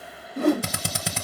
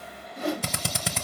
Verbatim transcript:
(no speech)